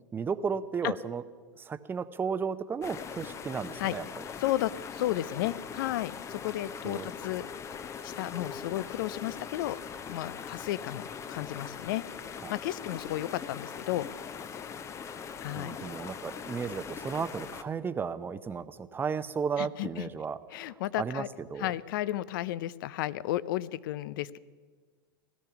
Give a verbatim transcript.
見どころって要はあ、その先の頂上とかの景色なんですはい、ね、やっぱり。そうだ、そうですね。はい。そこで到達した、もうすごい苦労しましたけど、まあ、達成感を感じましたね。まあ、景色もすごい良かったんですけど、はい。うん、でもなんかイメージだと、その後の帰りがもういつもなんかその大変そうだなっていうイメージはまたありかますけど、はい、帰りも大変でした。はい。お降りてくんですけ